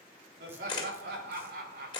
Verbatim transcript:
(no speech)